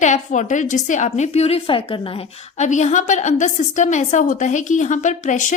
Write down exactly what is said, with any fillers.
Tap water जिसे आपने purify करना है। अब यहाँ पर अंदर सिस्टम ऐसा होता है कि यहाँ पर प्रेशर